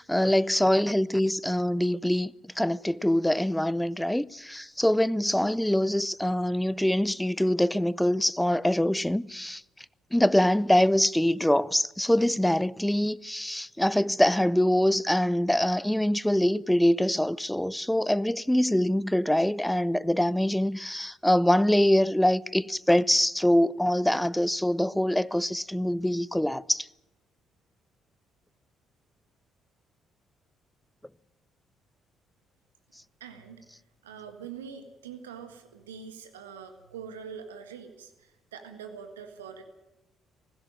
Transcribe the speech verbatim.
Uh, like soil health is uh, deeply connected to the environment, right? So when soil loses uh, nutrients due to the chemicals or erosion, the plant diversity drops. So this directly affects the herbivores and uh, eventually predators also. So everything is linked, right? And the damage in uh, one layer, like it spreads through all the others. So the whole ecosystem will be collapsed. And uh, when we think of these uh, coral uh, reefs, the underwater forest